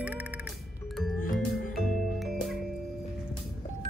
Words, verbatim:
(no speech)